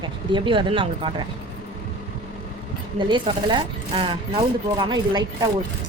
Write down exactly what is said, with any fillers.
இது எப்படி வருதுன்னு நான் உங்களுக்கு காட்டுறேன். இந்த லேஸ் பக்கத்தில் நவுந்து போகாமல் இது லைட்டாக ஒரு